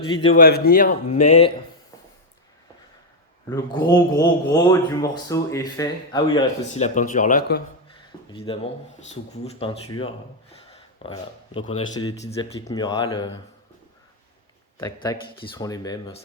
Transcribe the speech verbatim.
Vidéo à venir, mais le gros gros gros du morceau est fait. Ah oui, il reste aussi la peinture là quoi, évidemment, sous-couche, peinture, voilà. Donc on a acheté des petites appliques murales, euh, tac tac, qui seront les mêmes.